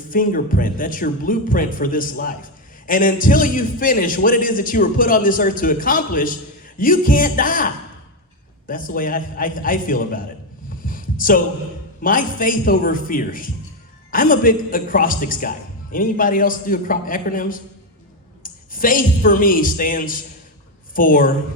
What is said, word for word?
fingerprint. That's your blueprint for this life. And until you finish what it is that you were put on this earth to accomplish, you can't die. That's the way I, I, I feel about it. So my faith over fears. I'm a big acrostics guy. Anybody else do acro- acronyms? Faith for me stands for